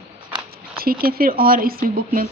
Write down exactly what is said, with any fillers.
ठीक है, फिर और इस बुक में